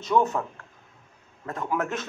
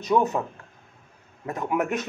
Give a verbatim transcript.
شوفك ما تجيش